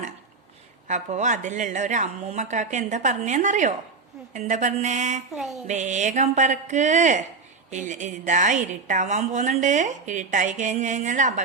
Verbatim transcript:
അപ്പോ അതിലുള്ള ഒരു അമ്മൂമ്മക്കാക്ക് എന്താ പറഞ്ഞേന്നറിയോ? എന്താ പറഞ്ഞേ? വേഗം പറക്ക്, ഇതാ ഇരുട്ടാവാൻ പോകുന്നുണ്ട്, ഇരുട്ടായി കഴിഞ്ഞു കഴിഞ്ഞാൽ അപ